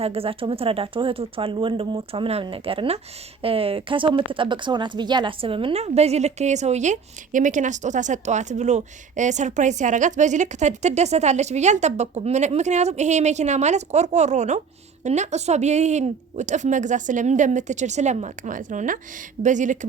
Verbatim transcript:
የምታገዛቸው የምትረዳቸው እህቶቿ አሉ፣ ወንድሞቿ ምናምን ነገር እና ከሰው የምትጠብቅ ሰው ናት ብዬ አላስብም። እና በዚህ ልክ ይሄ ሰውዬ የመኪና ስጦታ ሰጠዋት ብሎ ሰርፕራይዝ ሲያደርጋት በዚህ ልክ ትደሰታለች ብዬ አልጠበቅኩም። ምክንያቱም ይሄ መኪና ማለት ቆርቆሮ ነው እና እሷ ይሄን እጥፍ መግዛት ስለም እንደምትችል ስለማቅ ማለት ነውና በዚህ ልክ